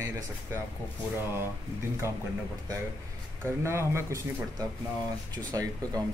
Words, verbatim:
नहीं रह सकते, आपको पूरा दिन काम करना पड़ता है। करना हमें कुछ नहीं पड़ता, अपना जो साइट पे काम